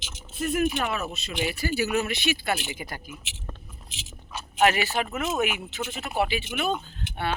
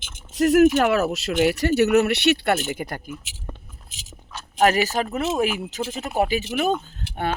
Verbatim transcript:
Season flower অবশ্য রয়েছে, যেগুলো আমরা শীতকালে দেখে থাকি। আর রিসর্টগুলো, এই ছোটো ছোটো কটেজগুলো